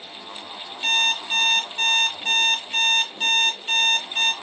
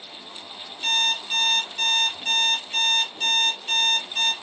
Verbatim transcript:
(no speech)